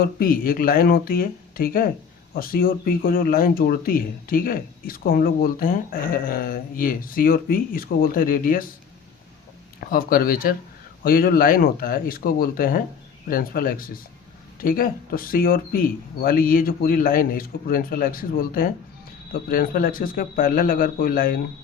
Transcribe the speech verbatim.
और पी एक लाइन होती है, ठीक है, और सी और पी को जो लाइन जोड़ती है, ठीक है, इसको हम लोग बोलते हैं ये सी और पी, इसको बोलते हैं रेडियस ऑफ कर्वेचर, और ये जो लाइन होता है इसको बोलते हैं प्रिंसिपल एक्सिस, ठीक है। तो सी और पी वाली ये जो पूरी लाइन है इसको प्रिंसिपल एक्सिस बोलते हैं। तो प्रिंसिपल एक्सिस के पैरेलल अगर कोई लाइन